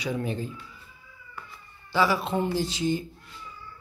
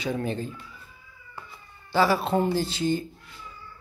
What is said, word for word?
شرمېږئ. دغه قوم دی چې